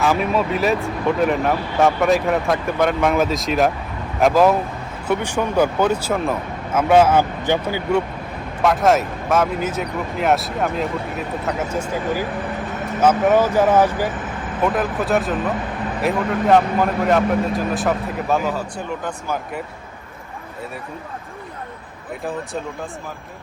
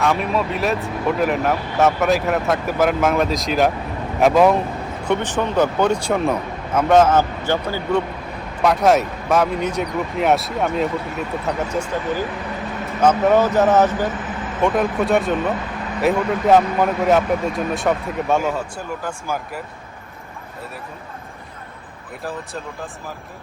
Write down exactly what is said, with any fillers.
আমিমো village হোটেলের নাম। তা আপনারা এখানে থাকতে পারেন বাংলাদেশিরা, এবং খুবই সুন্দর পরিচ্ছন্ন। আমরা যখনই গ্রুপ পাঠাই বা আমি নিজে গ্রুপ নিয়ে আসি, আমি এই হোটেলটিতে থাকার চেষ্টা করি। আপনারাও যারা আসবেন হোটেল খোঁজার জন্য, এই হোটেলটি আমি মনে করি আপনাদের জন্য সব থেকে ভালো হচ্ছে লোটাস মার্কেট। এই দেখুন, এটা হচ্ছে লোটাস মার্কেট।